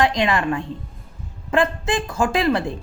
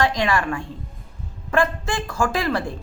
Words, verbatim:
येणार नाही. प्रत्येक हॉटेलमध्ये